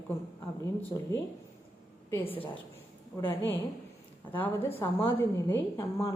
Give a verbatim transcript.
அப்படின்னு சொல்லி பேசுகிறார். உடனே அதாவது சமாதி நிலை நம்மால்